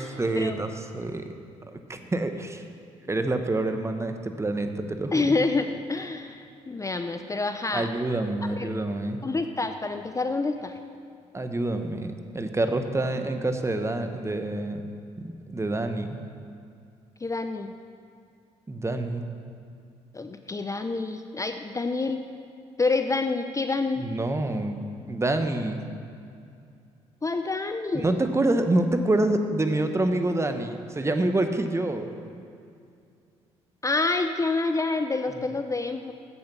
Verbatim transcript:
sé, no sé. Ok. Eres la peor hermana de este planeta, te lo juro. Veamos, pero ajá. Ayúdame, A ver, ayúdame. ¿dónde estás? Para empezar, ¿dónde estás? Ayúdame. El carro está en en casa de, Dan- de, de Dani. ¿Qué Dani? Dani. ¿Qué Dani? Ay, Daniel. Tú eres Dani. ¿Qué Dani? No, Dani. ¿Cuál ¿No te Dani? acuerdas, no te acuerdas de mi otro amigo Dani? Se llama igual que yo. Ay, ya, ya, el de los pelos de emo.